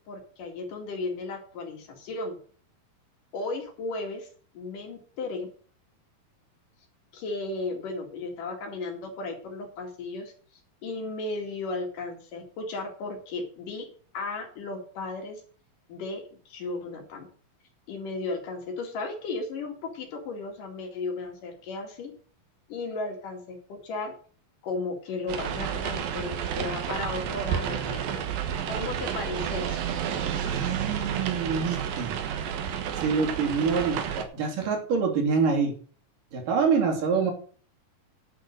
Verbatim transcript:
porque ahí es donde viene la actualización. Hoy jueves me enteré que, bueno, yo estaba caminando por ahí por los pasillos y medio alcancé a escuchar porque vi a los padres de Jonathan y medio alcancé, tú sabes que yo soy un poquito curiosa, medio me acerqué así y lo alcancé a escuchar como que lo van a para otro lado. ¿Cómo te parece eso? Se lo tenían, ya hace rato lo tenían ahí, ya estaba amenazado.